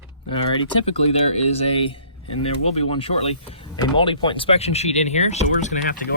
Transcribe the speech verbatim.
Alrighty, typically there is a, and there will be one shortly, a multi-point inspection sheet in here, so we're just going to have to go